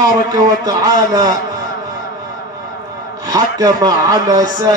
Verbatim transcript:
تبارك وتعالى حكم على سائر